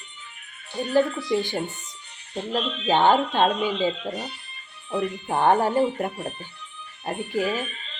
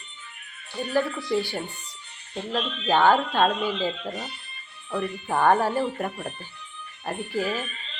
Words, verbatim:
ಎಲ್ಲದಕ್ಕೂ ಪೇಷನ್ಸ್, ಎಲ್ಲದಕ್ಕೂ ಯಾರು ತಾಳ್ಮೆಯಿಂದ ಇರ್ತಾರೋ ಅವರಿಗೆ ಕಾಲನೇ ಉತ್ತರ ಕೊಡುತ್ತೆ. ಅದಕ್ಕೆ